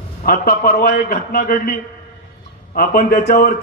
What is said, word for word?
आता परवा एक घटना घडली, आपण त्याच्यावर